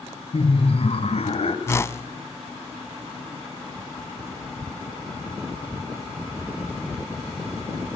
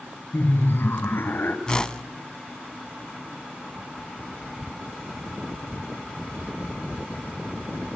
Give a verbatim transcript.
(no speech)